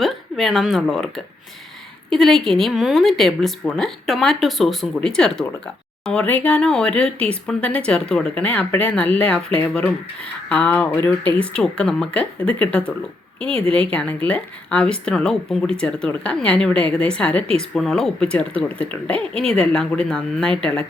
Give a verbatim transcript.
വേണം എന്നുള്ളവർക്ക്. ഇതിലേക്ക് ഇനി മൂന്ന് ടേബിൾ സ്പൂണ് ടൊമാറ്റോ സോസും കൂടി ചേർത്ത് കൊടുക്കാം. ഒറിഗാനോ ഒരു ടീസ്പൂൺ തന്നെ ചേർത്ത് കൊടുക്കണേ, അപ്പോഴേ നല്ല ആ ഫ്ലേവറും ആ ഒരു ടേസ്റ്റും ഒക്കെ നമുക്ക് ഇത് കിട്ടത്തുള്ളൂ. ഇനി ഇതിലേക്കാണെങ്കിൽ ആവശ്യത്തിനുള്ള ഉപ്പും കൂടി ചേർത്ത് കൊടുക്കാം. ഞാനിവിടെ ഏകദേശം അര ടീസ്പൂണോളം ഉപ്പ് ചേർത്ത് കൊടുത്തിട്ടുണ്ട്. ഇനി ഇതെല്ലാം കൂടി നന്നായിട്ട് ഇളക്കി